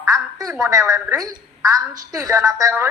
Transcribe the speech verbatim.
anti money laundering, anti dana teroris,